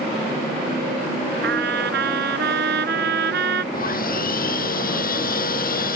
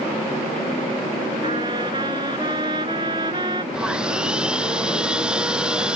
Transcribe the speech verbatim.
(no speech)